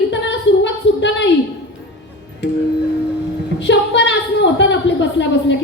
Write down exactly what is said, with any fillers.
कीर्तनाला सुरुवात सुद्धा नाही. शंभर आसनं होतात आपले बसल्या बसल्या.